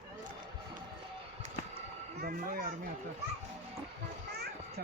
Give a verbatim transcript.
दमलो यार मी आता.